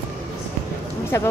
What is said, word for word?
Bisa